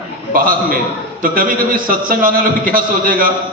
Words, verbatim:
बाद में। तो कभी कभी सत्संग आने वाला क्या सोचेगा,